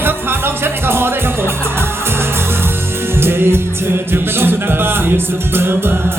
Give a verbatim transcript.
ครับพาน้องเช็ดแอลกอฮอล์ด้วยครับผมเธอจะเป็นน้องสุนัขบ้า